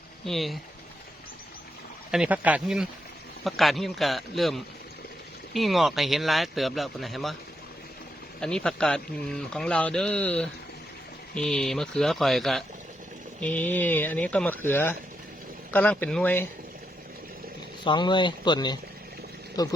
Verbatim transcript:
นี่อันนี้ผักกาดหินผักกาดหินก็เริ่มนี่งอกให้เห็นร้ายเติบแล้วปะเห็นไหมอันนี้ผักกาดของเราเด้อนี่มะเขือข่อยกะนี่อันนี้ก็มะเขือกำลังเป็นหน่วยสองหน่วยต้นนี่